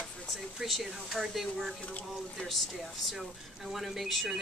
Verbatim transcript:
efforts. I appreciate how hard they work and all of their staff. So I want to make sure that